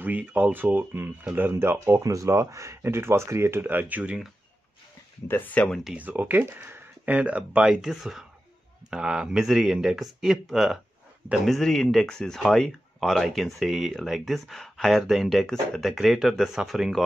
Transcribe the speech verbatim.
we also um, learned the Ockham's law, and it was created uh, during the seventies. Okay, and uh, by this uh, misery index, if uh, the misery index is high, or I can say like this, higher the index, the greater the suffering